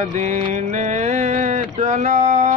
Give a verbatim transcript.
मदीने चला